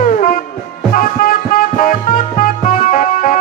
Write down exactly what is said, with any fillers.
(no speech)